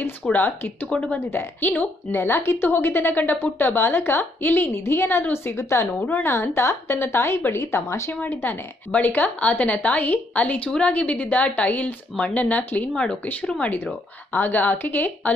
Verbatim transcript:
ಕೂಡ ಕಿತ್ತುಕೊಂಡು ಬಂದಿದೆ. ಇನ್ನು ನೆಲ ಕಿತ್ತು ಹೋಗಿದ್ದನ್ನ ಕಂಡ ಪುಟ್ಟ ಬಾಲಕ ಇಲ್ಲಿ ನಿಧಿ ಏನಾದ್ರೂ ಸಿಗುತ್ತಾ ನೋಡೋಣ ಅಂತ ತನ್ನ ತಾಯಿ ಬಳಿ ತಮಾಷೆ ಮಾಡಿದ್ದಾನೆ. ಬಳಿಕ ಆತನ ತಾಯಿ ಅಲ್ಲಿ ಚೂರಾಗಿ ಬಿದ್ದಿದ್ದ ಟೈಲ್ಸ್ ಮಣ್ಣನ್ನ ಕ್ಲೀನ್ ಮಾಡೋಕೆ ಶುರು ಮಾಡಿದ್ರು. ಆಗ ಆಕೆಗೆ